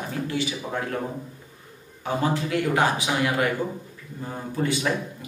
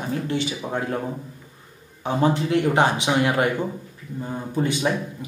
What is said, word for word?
हामी दुई स्टेप अगाडि लगाउँ। मन्त्रीले एउटा हामीसँग यहाँ रहेको पुलिसलाई